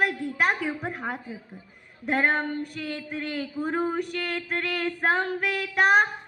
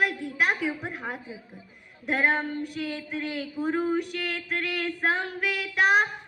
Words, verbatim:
गीता के ऊपर हाथ रखकर, धर्म क्षेत्रे कुरुक्षेत्रे संवेता